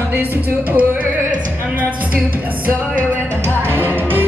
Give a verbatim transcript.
Listen to words, I'm not so stupid, I saw you in the high.